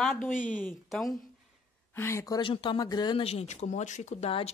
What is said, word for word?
E então, ai, agora juntar uma grana, gente, com maior dificuldade.